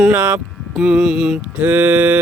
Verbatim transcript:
นับถือ